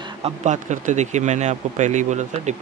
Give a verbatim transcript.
अब बात करते, देखिए मैंने आपको पहले ही बोला था